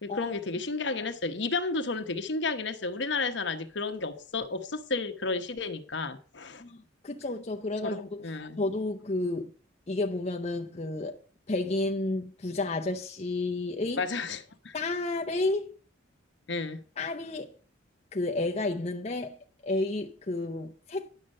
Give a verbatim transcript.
근데 그런 게 되게 신기하긴 했어요. 입양도 저는 되게 신기하긴 했어요. 우리나라에서는 아직 그런 게 없어, 없었을 그런 시대니까. 그쵸, 그쵸. 그래가지고 저, 응. 저도 그 이게 보면은 그 백인 부자 아저씨의 맞아. 딸의 응. 딸이 그 애가 있는데 애 그 셋